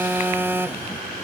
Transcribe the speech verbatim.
(no speech)